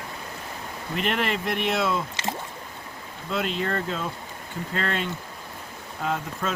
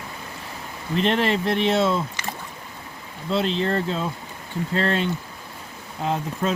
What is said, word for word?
We did a video about a year ago comparing uh, the prototype